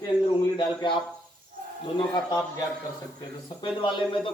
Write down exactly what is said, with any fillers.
के अंदर उंगली डाल के आप दोनों का ताप ज्ञात कर सकते हैं। तो सफेद वाले में तो